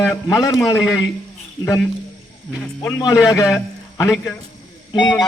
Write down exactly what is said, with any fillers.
மலர் மாலையை இந்த பொன் மாலையாக அணிக்க முன்